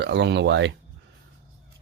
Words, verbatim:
along the way.